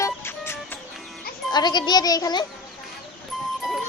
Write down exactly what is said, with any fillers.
আরেকে দিয়ে দে এখানে।